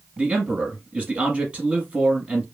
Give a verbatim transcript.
The emperor is the object to live for and